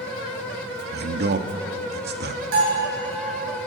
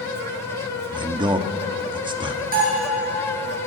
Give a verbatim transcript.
And God